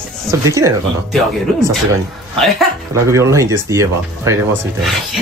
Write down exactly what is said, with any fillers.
それできないのかな？言ってあげる？さすがに。ラグビーオンラインですって言えば入れますみたいな。